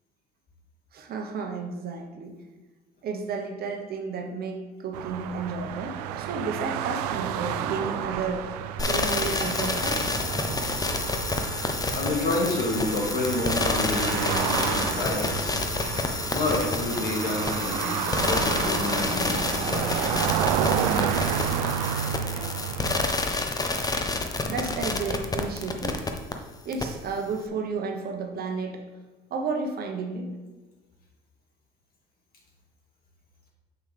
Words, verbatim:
Haha, exactly. It's the little thing that make cooking enjoyable. So besides fasting, any other culinary alternatives? I've been trying to, you know, really learn how to make more consistent diets. A lot of food videos and recipes online. That's a great initiative. It's uh, good for you and for the planet. How are you finding it?